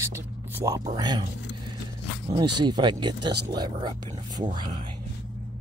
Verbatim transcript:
to flop around. Let me see if I can get this lever up into four high.